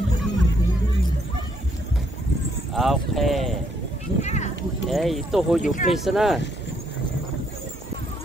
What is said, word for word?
Okay. Okay, ito ho yung place na.